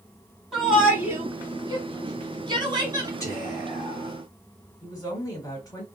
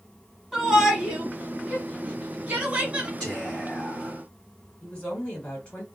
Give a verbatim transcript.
Who are you? Get away from me! Dare. He was only about twenty.